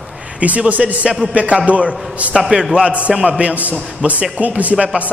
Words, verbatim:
E se você disser para o pecador, está perdoado, isso é uma bênção, você é cúmplice e vai passar